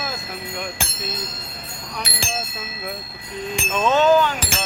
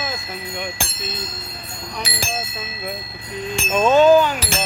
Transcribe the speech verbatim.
संग तुकी अंग संग तुकी ओ अंग